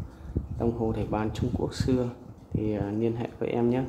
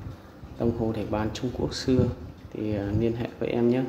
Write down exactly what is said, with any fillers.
đồng hồ thẻ bàn Trung Quốc xưa thì liên hệ với em nhé.